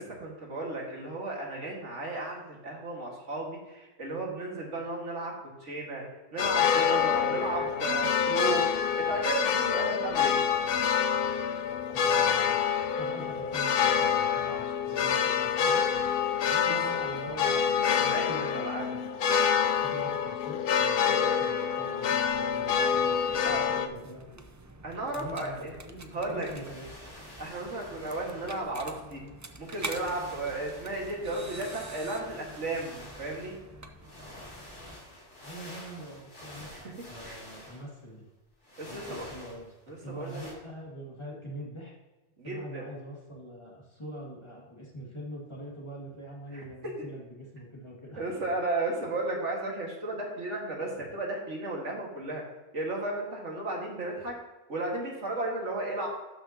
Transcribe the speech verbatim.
لسه كنت بقول لك اللي هو انا جاي معايا قعده القهوه مع اصحابي، اللي هو بننزل بقى نقعد نلعب كوتشينه، نلعب دومنه، نلعب سلو. انت اكيد بتنزل قهوه بتعمل ايه؟ بفضل بفضل القهوة كده عشان الصبح وبتاع. وفي مثلا اللي هو دايما الألعاب، في ناس بتروح تقعد تلعب اه كورة كده. انا اعرف اه، هقول لك، احنا مثلا كنا اوقات بنلعب عروستي، ممكن بنلعب آه، اسمها ايه دي الجواز اللي هي بتاعت لعبة الافلام، فاهمني؟ أيوة أيوة بتاعت الممثل دي. بس لسه بقول لسه بقول لك. الواحد بيبقى بيبقى فيها كمية ضحك. الواحد بيبقى جدا. عايز يوصل الصورة ل- باسم الفيلم بطريقته بقى، اللي تلاقيه عمال يمثلك بجسمه كده وكده. لسه انا لسه بقول لك، وعايز اقول لك هي مش بتبقى ضحك لينا احنا بس، هي بتبقى ضحك لينا والقهوه كلها. يعني اللي هو فاهم انت، احنا بنبقى قاعدين بنضحك واللي قاعدين بيتفرجوا علينا اللي هو ايه